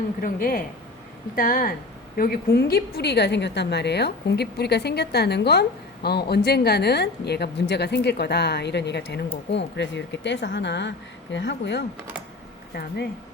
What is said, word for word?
그런 게 일단 여기 공기뿌리가 생겼단 말이에요. 공기뿌리가 생겼다는 건 어, 언젠가는 얘가 문제가 생길 거다 이런 얘기가 되는 거고, 그래서 이렇게 떼서 하나 그냥 하고요. 그 다음에